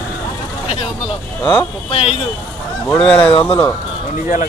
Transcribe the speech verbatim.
మూడు వేల ఐదు వందలు